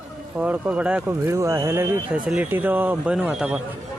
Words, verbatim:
और को बड़ा को भीड़ हुआ है भी फैसिलिटी तो बनू आता पर